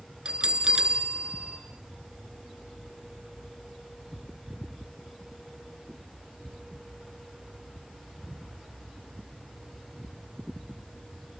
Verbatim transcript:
(no speech)